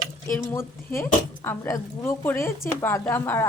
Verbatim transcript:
এর মধ্যে আমরা গুঁড়ো করে যে বাদাম আর